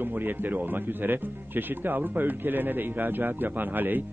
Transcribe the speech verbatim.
Cumhuriyetleri olmak üzere çeşitli Avrupa ülkelerine de ihracat yapan Haley,